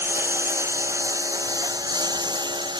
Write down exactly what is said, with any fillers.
(no speech)